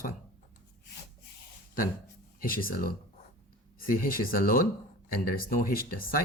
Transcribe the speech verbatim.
one. Done. H is alone. See, H is alone and there is no H that side.